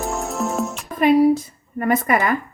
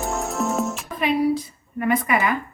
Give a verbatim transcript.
Friends ನಮಸ್ಕಾರ.